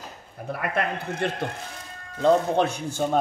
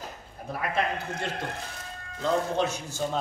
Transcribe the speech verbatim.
هذا العتاق أنت كجرته لا بقول شيء سما